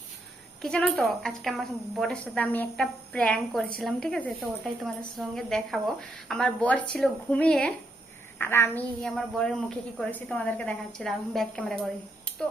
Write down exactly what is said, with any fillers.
কি জানো তো, আজকে আমার বরের সাথে আমি একটা প্র্যাঙ্ক করেছিলাম, ঠিক আছে? তো ওটাই তোমাদের সঙ্গে দেখাবো। আমার বর ছিল ঘুমিয়ে, আর আমি আমার বরের মুখে কি করেছি তোমাদেরকে দেখাচ্ছিলাম ব্যাক ক্যামেরা করে। তো